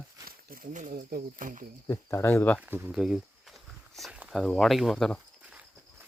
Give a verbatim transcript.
தடங்குதுப்பா கேட்குது அது ஓடைக்கு போகிறதானோ